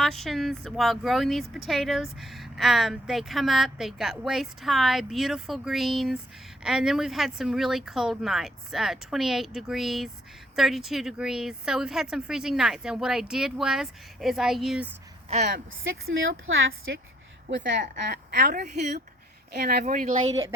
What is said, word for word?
precautions while growing these potatoes. Um, they come up, they've got waist high, beautiful greens, and then we've had some really cold nights, uh, twenty-eight degrees, thirty-two degrees, so we've had some freezing nights. And what I did was, is I used um, six mil plastic with a, a outer hoop, and I've already laid it